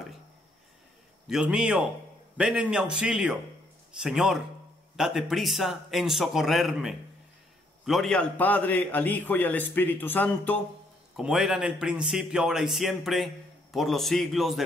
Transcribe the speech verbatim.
Dios mío, ven en mi auxilio. Señor, date prisa en socorrerme. Gloria al Padre, al Hijo y al Espíritu Santo, como era en el principio, ahora y siempre, por los siglos de